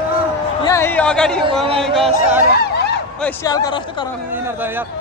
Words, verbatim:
यही अगाडि oh my God ओइ स्यालको रस्तो कराउनु यिनीहरु त यार